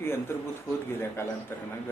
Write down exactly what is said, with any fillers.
ती अंतर्भूत होत गेल्या कालांतरानं